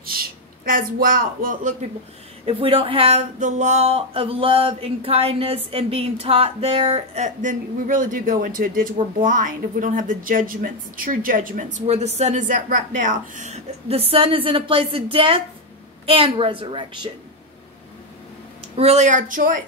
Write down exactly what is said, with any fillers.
as well. Well, look, people, if we don't have the law of love and kindness and being taught there, uh, then we really do go into a ditch. We're blind if we don't have the judgments, the true judgments, where the sun is at right now. The sun is in a place of death and resurrection. Really our choice.